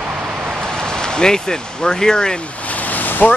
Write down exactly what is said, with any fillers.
Nathan, we're here in